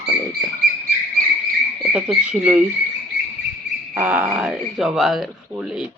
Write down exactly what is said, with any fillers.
এটা এটা তো ছিলই। আর জবা ফুল এই